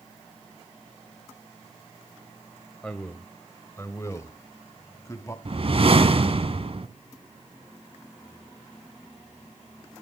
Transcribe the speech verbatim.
I will. I will. Goodbye.